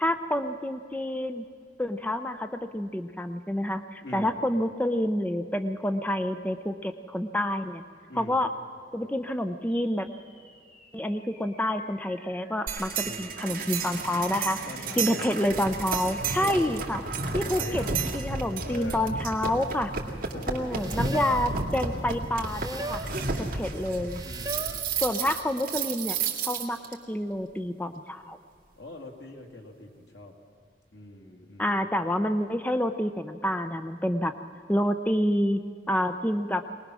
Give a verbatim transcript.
ถ้าคนจีนๆตื่นเช้ามาเขาจะไปกินติ่มซำใช่ไหมคะแต่ถ้าคนมุสลิมหรือเป็นคนไทยในภูเก็ตคนใต้เนี่ยเขาก็จะไปกินขนมจีนแบบอันนี้คือคนใต้คนไทยแท้ก็มักจะไปกินขนมจีนตอนเช้านะคะกินเผ็ดๆเลยตอนเช้าใช่ค่ะที่ภูเก็ตกินขนมจีนตอนเช้าค่ะน้ำยาแกงไตปลาด้วยค่ะเผ็ดๆเลยส่วนถ้าคนมุสลิมเนี่ยเขามักจะกินโรตีตอนเช้าอ๋อโรตีโอเคโรตีผมชอบอืมอ่าแต่ว่ามันไม่ใช่โรตีใส่น้ำตาลนะมันเป็นแบบโรตีอ่ากินกับ